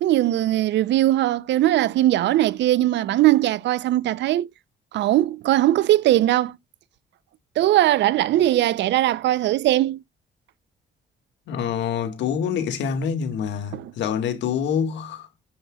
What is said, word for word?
có nhiều người, người review họ kêu nó là phim dở này kia, nhưng mà bản thân trà coi xong trà thấy ổn, coi không có phí tiền đâu. Tú uh, rảnh rảnh thì uh, chạy ra rạp coi thử xem. Ờ, Tú định xem đấy nhưng mà dạo gần đây Tú